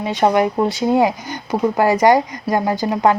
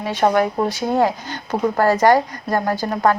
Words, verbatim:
মানে সবাই কলসি নিয়ে পুকুর পাড়ে যায় যে আমার জন্য পানি